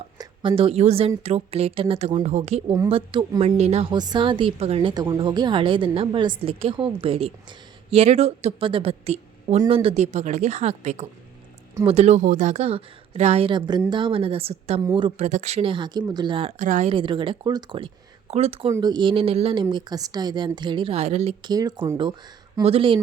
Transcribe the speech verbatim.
ಒಂದು use and throw ಪ್ಲೇಟನ್ನು ತಗೊಂಡು ಹೋಗಿ ಒಂಬತ್ತು ಮಣ್ಣಿನ ಹೊಸ ದೀಪಗಳನ್ನೇ ತಗೊಂಡು ಹೋಗಿ ಹಳೇದನ್ನು ಬಳಸಲಿಕ್ಕೆ ಹೋಗಬೇಡಿ. ಎರಡು ತುಪ್ಪದ ಬತ್ತಿ ಒಂದೊಂದು ದೀಪಗಳಿಗೆ ಹಾಕಬೇಕು. ಮೊದಲು ಹೋದಾಗ ರಾಯರ ಬೃಂದಾವನದ ಸುತ್ತ ಮೂರು ಪ್ರದಕ್ಷಿಣೆ ಹಾಕಿ ಮೊದಲು ರಾಯರ ಎದುರುಗಡೆ ಕುಳಿತುಕೊಳ್ಳಿ. ಕುಳಿತುಕೊಂಡು ಏನೇನೆಲ್ಲ ನಿಮಗೆ ಕಷ್ಟ ಇದೆ ಅಂತ ಹೇಳಿ ರಾಯರಲ್ಲಿ ಕೇಳಿಕೊಂಡು ಮೊದಲು ಏನು